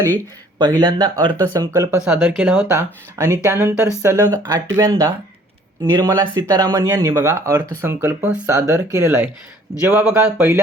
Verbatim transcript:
पहिल्यांदा अर्थसंकल्प सादर केला होता आणि त्यानंतर सलग आठव्यांदा निर्मला सीतारामन यांनी बघा अर्थसंकल्प सादर केलेला आहे. जेव्हा बघा पहिल्या